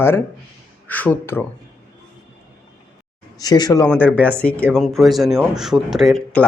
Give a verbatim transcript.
আর সূত্র। শেষ হলো আমাদের বেসিক এবং প্রয়োজনীয় সূত্রের ক্লাস।